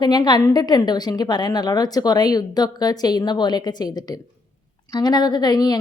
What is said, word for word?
ഒക്കെ ഞാൻ കണ്ടിട്ടുണ്ട്, പക്ഷെ എനിക്ക് പറയാൻ അറിയില്ല. അവിടെ വെച്ച് കുറേ യുദ്ധമൊക്കെ ചെയ്യുന്ന പോലെയൊക്കെ ചെയ്തിട്ട് അങ്ങനെ അതൊക്കെ കഴിഞ്ഞ്